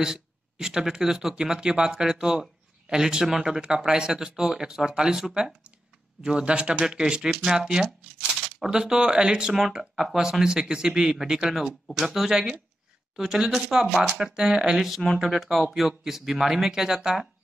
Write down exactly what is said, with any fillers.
इस इस टैबलेट की दोस्तों कीमत की बात करें तो एलिट्रिमोन टैबलेट का प्राइस है दोस्तों एक सौ अड़तालीस रुपये, जो दस टैबलेट के स्ट्रिप में आती है। और दोस्तों एलिट्रिमोन आपको आसानी से किसी भी मेडिकल में उपलब्ध हो जाएगी। तो चलिए दोस्तों आप बात करते हैं एलिट्रिमोन टैबलेट का उपयोग किस बीमारी में किया जाता है।